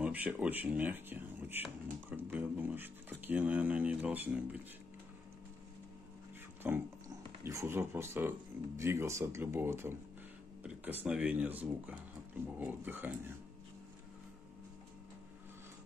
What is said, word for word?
Вообще очень мягкие, очень. Ну, как бы я думаю, что такие, наверное, не должны быть. Чтобы там диффузор просто двигался от любого там прикосновения звука, от любого дыхания.